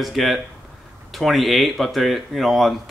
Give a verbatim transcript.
get twenty-eight, but they, you know, on